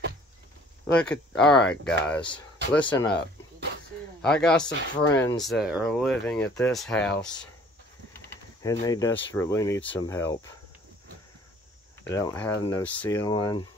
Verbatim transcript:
Look at, alright guys, listen up. I got some friends that are living at this house and they desperately need some help. They don't have no ceiling,